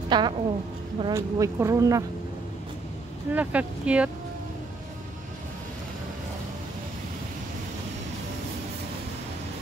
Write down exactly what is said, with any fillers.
tao. Baragway corona. Hala ka cute.